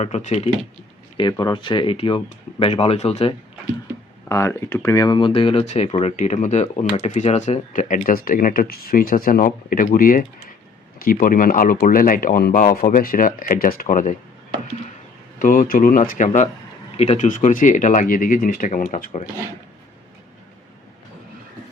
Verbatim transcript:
Product হচ্ছে এটি। এরপর হচ্ছে এটিও বেশ ভালোই চলছে। আর একটু প্রিমিয়ামের মধ্যে গেলে হচ্ছে এই প্রোডাক্টটি। এটার মধ্যে অন্য একটা ফিচার আছে, অ্যাডজাস্ট এখানে একটা সুইচ আছে নব, এটা ঘুরিয়ে কী পরিমাণ আলো পড়লে লাইট অন বা অফ হবে সেটা অ্যাডজাস্ট করা যায়। তো চলুন আজকে আমরা এটা চুজ করেছি, এটা লাগিয়ে দেখি জিনিসটা কেমন কাজ করে।